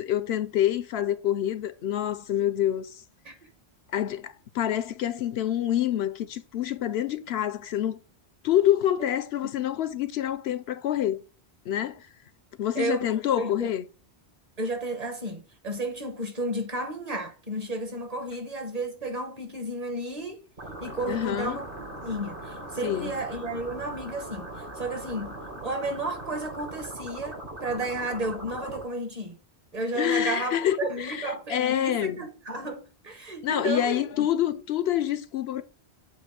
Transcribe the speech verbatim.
Eu tentei fazer corrida, nossa, meu Deus. A de- Parece que assim tem um imã que te puxa pra dentro de casa, que você não. Tudo acontece pra você não conseguir tirar o tempo pra correr, né? Você já Eu, tentou correr? eu já tenho, assim, eu sempre tinha o costume de caminhar, que não chega a ser uma corrida, e às vezes pegar um piquezinho ali e, correr, e dar uma Aham, corridinha. Sempre sim. ia, ia eu e uma amiga assim. Só que assim, a menor coisa acontecia pra dar errado, eu não vai ter como a gente ir. Eu já me agarrava no caminho com a preguiça É. que eu tava. Não, e aí Então, tudo, tudo é desculpa